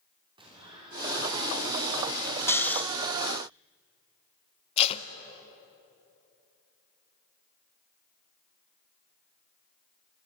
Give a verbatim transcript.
(no speech)